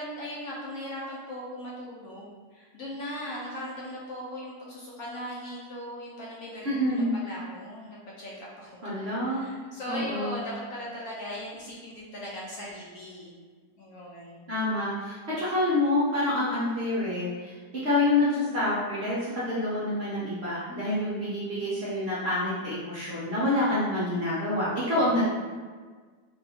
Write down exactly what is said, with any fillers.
Ayun nga, 'pag nahihirapan po akong matulog, dun na nakaramdam na po ako yung pagsusuka, nahihilo, yung pala may ganito na Mm. pala ako, nagpa-check-up ako dun. Hala, So ayun, oo. dapat pala talaga ayan isipin din talaga ang sarili, ayun. Tama. At saka alam mo parang ang unfair, eh. Ikaw yung nagsa-suffer dahil sa kagagawan naman ng iba, dahil may binibigay sa'yo na pangit na emosyon na wala ka namang ginagawa, ikaw ang nag